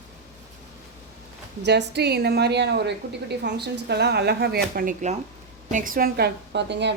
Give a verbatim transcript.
Just இந்த மாதிரியான ஒரு குட்டி குட்டி ஃபங்க்ஷன்ஸ்க்கெல்லாம் அழகாக வேர் பண்ணிக்கலாம். நெக்ஸ்ட் ஒன் க பார்த்தீங்க